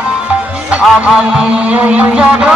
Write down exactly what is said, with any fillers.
আমি এই জগতে